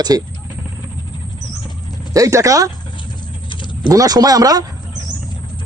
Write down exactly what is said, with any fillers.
আছে। এই টাকা গোনার সময় আমরা